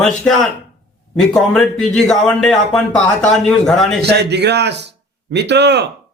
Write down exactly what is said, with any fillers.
नमस्कार, मी comrade P G Gawande. आपण पाहता न्यूज घराणे. दिग्रास मित्र,